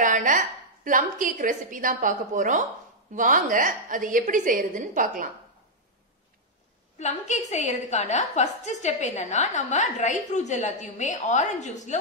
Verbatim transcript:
plum cake recipe தான் பார்க்க போறோம். வாங்க அது எப்படி செய்யறதுன்னு பார்க்கலாம். plum cake செய்யறதுக்கான first step என்னன்னா நம்ம dry fruits எல்லாத்தையுமே orange juiceல